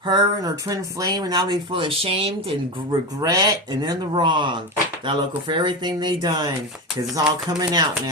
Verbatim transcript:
her and her twin flame, and now they feel ashamed and regret and in the wrong. Gotta look for everything they done, because it's all coming out now.